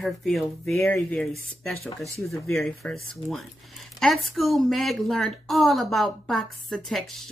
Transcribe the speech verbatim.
her feel very, very special because she was the very first one. At school, Meg learned all about box detection.